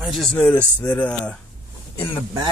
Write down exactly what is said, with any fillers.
I just noticed that uh, in the back